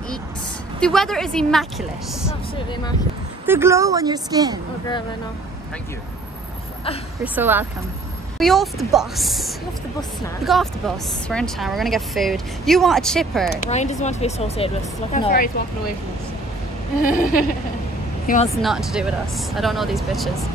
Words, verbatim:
eat. The weather is immaculate. It's absolutely immaculate. The glow on your skin. Oh girl, I know. Thank you. You're so welcome. We off the bus. We're off the bus now. We got off the bus. We're in town. We're gonna get food. You want a chipper? Ryan doesn't want to be associated with us. Look how no. far he's walking away from us. He wants nothing to do with us. I don't know these bitches.